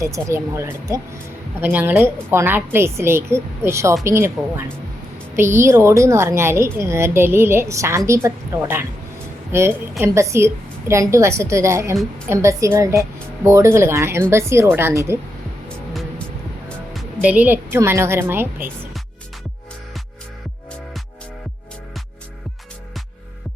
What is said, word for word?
ചെറിയ മോളടുത്ത്. അപ്പോൾ ഞങ്ങൾ കൊണാട്ട് പ്ലേസിലേക്ക് ഒരു ഷോപ്പിങ്ങിന് പോവുകയാണ്. അപ്പോൾ ഈ റോഡ് എന്ന് പറഞ്ഞാൽ ഡൽഹിയിലെ ശാന്തിപത്ത് റോഡാണ്. എംബസി രണ്ട് വശത്തും ഇത് എംബസികളുടെ ബോർഡുകൾ കാണാം. എംബസി റോഡാണിത്. ഡൽഹിയിലെ ഏറ്റവും മനോഹരമായ പ്ലേസ്.